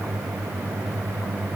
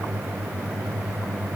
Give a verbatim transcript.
(no speech)